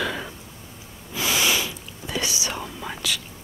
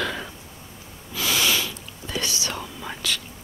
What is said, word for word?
There's so much